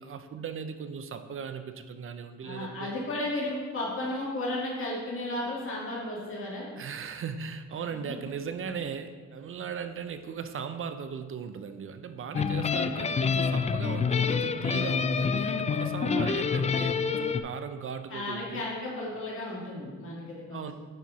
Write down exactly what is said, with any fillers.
ఆ ఫుడ్ అనేది కొంచెం సప్పగా అనిపించటం గానివ్వండి, ఆ! లేదంటే అది కూడా మీరు పప్పన్నం, కూరన్నం కలుపుకునే లోపల సాంబార్ పోసేవారా? అవునండి. అక్కడ నిజంగానే తమిళనాడు అంటేనే ఎక్కువగా సాంబార్ తగులుతూ ఉంటదండి. అంటే బానే చేస్తారు. కానీ కొంచెం సప్పగా ఉంటది. కొంచెం తీయగా ఉంటదండి. అంటే మన సాంబార్ ఏంటంటే కొంచెం కారం ఘాటుగా కార కొంచెం కారంగా పుల్ల పుల్లగా ఉంటుంది. మనకిది అవును. కొంచెం.